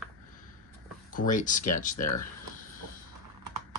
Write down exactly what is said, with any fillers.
Great sketch there.